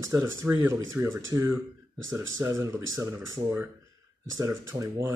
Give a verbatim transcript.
Instead of three, it'll be three over two. Instead of seven, it'll be seven over four. Instead of twenty-one,